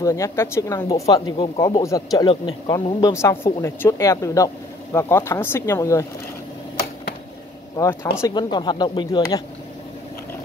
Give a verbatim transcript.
Vừa nhé, các chức năng bộ phận thì gồm có bộ giật trợ lực này, có núm bơm sang phụ này, chốt e tự động và có thắng xích nha mọi người. Rồi, thắng xích vẫn còn hoạt động bình thường nhé.